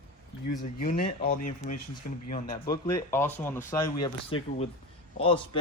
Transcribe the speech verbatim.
use a unit. All the information is going to be on that booklet. Also on the side, we have a sticker with all the specs.